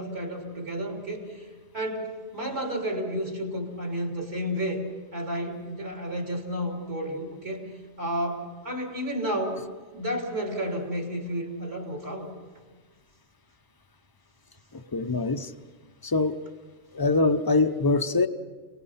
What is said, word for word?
kind of together, okay. And my mother kind of used to cook onions the same way as I as I just now told you, okay. Uh, I mean, even now, that smell kind of makes me feel a lot more calm. Okay, nice. So, as I I was saying,